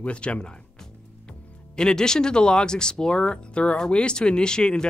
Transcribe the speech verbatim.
with Gemini. In addition to the Logs Explorer, there are ways to initiate investigations